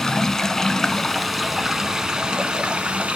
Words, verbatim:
(no speech)